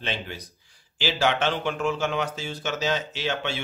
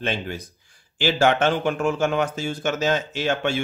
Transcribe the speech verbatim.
Language. ਇਹ data ਨੂੰ control ਕਰਨ ਵਾਸਤੇ ਯੂਜ਼ ਕਰਦੇ ਆ। ਇਹ ਆਪਾਂ